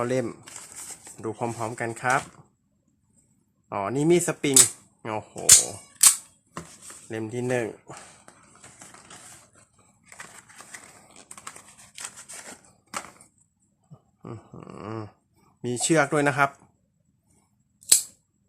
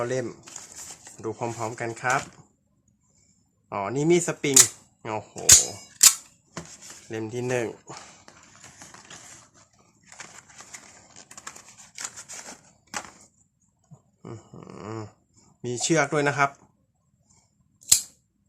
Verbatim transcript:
เล่มดูพร้อมๆกันครับอ๋อนี่มีสปริงโอ้โหเล่มที่หนึ่งมีเชือกด้วยนะครับ